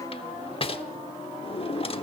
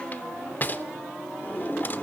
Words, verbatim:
(no speech)